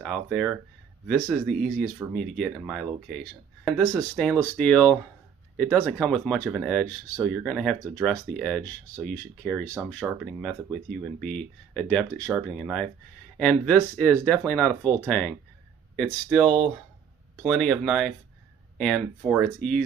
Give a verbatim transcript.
out there, this is the easiest for me to get in my location. And this is stainless steel. It doesn't come with much of an edge, so you're going to have to dress the edge, so you should carry some sharpening method with you and be adept at sharpening a knife. And this is definitely not a full tang. It's still plenty of knife, and for its ease